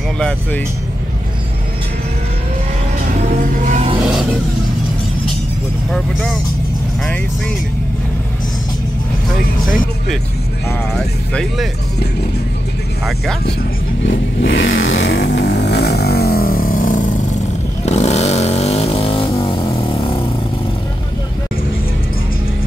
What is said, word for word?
I'm gonna lie to you. With the purple dome, I ain't seen it. Take, take them pictures. Alright, say less. I got you.